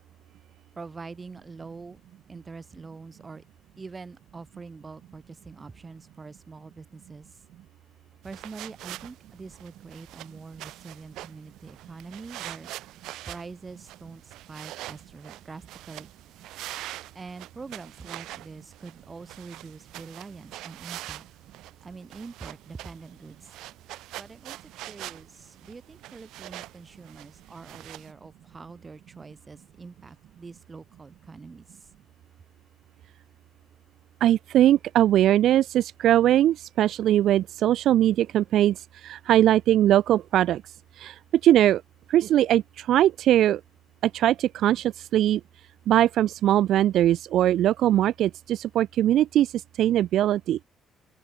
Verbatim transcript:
Providing low interest loans or even offering bulk purchasing options for small businesses. Personally, I think this would create a more resilient community economy where prices don't spike as dra- drastically. And programs like this could also reduce reliance on import, I mean import dependent goods. But I'm also curious, do you think Filipino consumers are aware of how their choices impact these local economies? I think awareness is growing, especially with social media campaigns highlighting local products. But you know, personally, I try to I try to consciously buy from small vendors or local markets to support community sustainability.